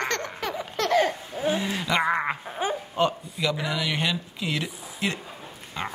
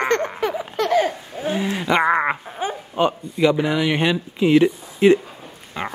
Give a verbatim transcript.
Ah! Oh, you got a banana in your hand? Can you eat it? Eat it. Ah.